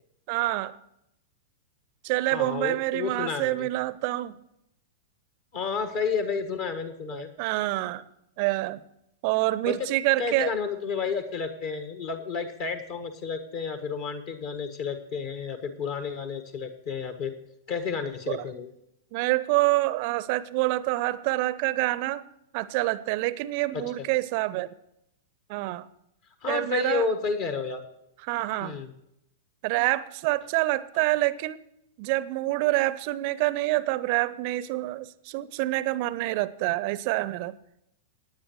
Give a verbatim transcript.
हाँ, चले हाँ हाँ, बॉम्बे वो मेरी वो माँ सुना है से मैंने। मिलाता हूँ। हाँ हाँ, सही है, सही सुना है, मैंने सुना है। हाँ अ, और वैसे मिर्ची करके। कैसे गाने मतलब तुम्हें भाई अच्छे लगते हैं? लाइक सैड सॉन्ग अच्छे लगते हैं, या फिर रोमांटिक गाने अच्छे लगते हैं, या फिर पुराने गाने अच्छे लगते हैं, या फिर कैसे गाने अच्छे लगते हैं तुम्हें? मेरे को अ, सच बोला तो हर तरह का गाना अच्छा लगता है, लेकिन ये मूड अच्छा। के हिसाब है। हाँ, ये हाँ सही मेरा। है, वो सही कह रहे हो यार। हाँ हम्म। हाँ, रैप अच्छा लगता है, लेकिन जब मूड रैप सुनने का नहीं है तब रैप नहीं सु, सु, सुनने का मन नहीं रखता है, ऐसा है मेरा।